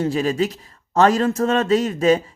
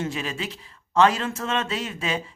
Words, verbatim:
inceledik. Ayrıntılara değil de